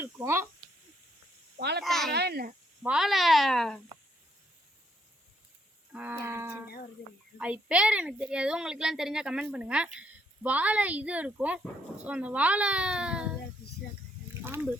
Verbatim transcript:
இருக்கும். வாழைத்தாரா என்ன வாழை அது பேர் எனக்கு தெரியாது, உங்களுக்குலாம் தெரிஞ்சால் கமெண்ட் பண்ணுங்க. வாழை இது இருக்கும். ஸோ அந்த வாழை பாம்பு